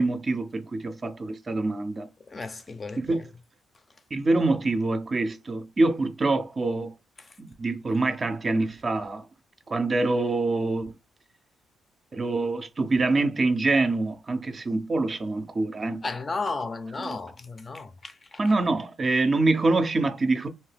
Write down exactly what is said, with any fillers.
motivo per cui ti ho fatto questa domanda. Ma sì, il, ver- il vero motivo è questo. Io purtroppo, di, ormai tanti anni fa, quando ero, ero stupidamente ingenuo, anche se un po' lo sono ancora. Eh. Ma no, ma no, ma no. Ma no, no, eh, non mi conosci, ma ti dico